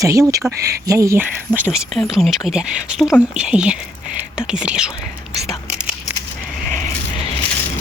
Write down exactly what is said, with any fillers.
ця гілочка, я її, бачите, ось брунючка йде в сторону, я її так і зріжу. Ось так.